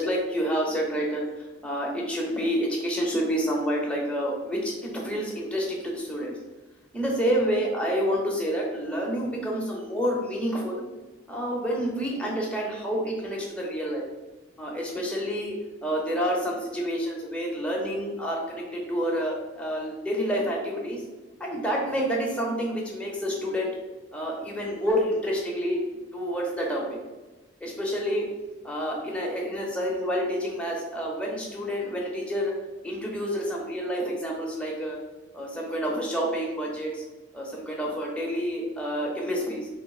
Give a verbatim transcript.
like you have said, right, uh, it should be education should be somewhat like uh, which it feels interesting to the students. In the same way, I want to say that learning becomes more meaningful uh, when we understand how it connects to the real life. Uh, especially uh, there are some situations where learning are connected to our uh, uh, daily life activities, and that make that is something which makes the student uh, even more interestingly towards the topic. Especially uh, in a, in a science while teaching maths, uh, when student when a teacher introduces some real life examples like uh, uh, some kind of a shopping budgets, uh, some kind of a daily uh, M S Ps,